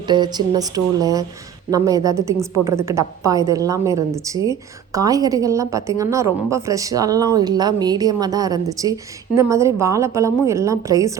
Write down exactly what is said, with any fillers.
சின்ன ஸ்டூலு, நம்ம ஏதாவது திங்ஸ் போடுறதுக்கு டப்பா, இது எல்லாமே இருந்துச்சு. காய்கறிகள்லாம் பார்த்திங்கன்னா ரொம்ப ஃப்ரெஷ்ஷாலாம் இல்லை, மீடியமாக தான் இருந்துச்சு. இந்த மாதிரி வாழைப்பழமும் எல்லாம் ப்ரைஸ்